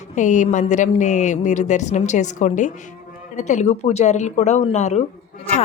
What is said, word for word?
ఈ మందిరంని మీరు దర్శనం చేసుకోండి. ఇక్కడ తెలుగు పూజారులు కూడా ఉన్నారు.